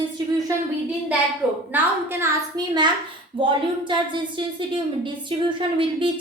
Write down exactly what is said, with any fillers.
distribution within that rope. Now you can ask me, ma'am, volume charge distribution will be